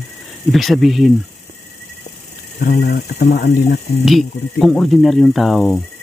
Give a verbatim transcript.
Ibig sabihin, parang natatamaan din natin. Di, kung ordinaryong tao,